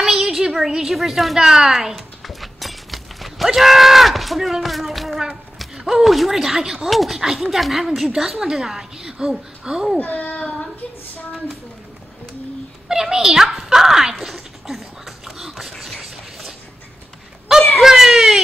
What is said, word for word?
I'm a YouTuber. YouTubers don't die. Oh, you want to die? Oh, I think that Madeline Cube does want to die. Oh, oh. Uh, I'm concerned for you, buddy. What do you mean? I'm fine.